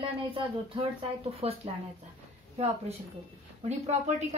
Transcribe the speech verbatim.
ला न्यायचा, जो थर्डचा आहे तो फर्स्टला आणायचा. हे ऑपरेशन करू. पण ही प्रॉपर्टी